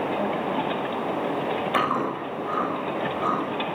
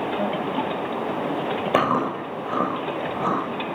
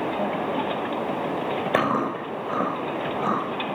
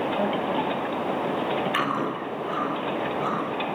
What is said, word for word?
(no speech)